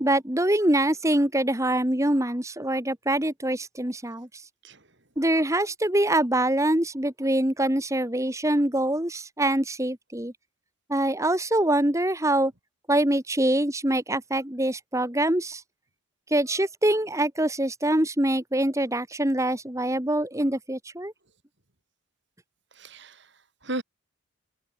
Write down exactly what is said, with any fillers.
But doing nothing could harm humans or the predators themselves. There has to be a balance between conservation goals and safety. I also wonder how climate change might affect these programs. Could shifting ecosystems make reintroduction less viable in the future?